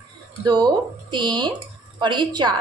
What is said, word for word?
दो, तीन और ये चार।